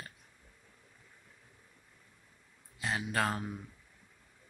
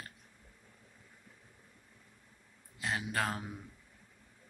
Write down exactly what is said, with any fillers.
And um,